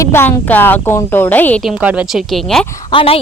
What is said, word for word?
bank அக்கௌண்ட்டோட ATM card வச்சுருக்கீங்க, ஆனால்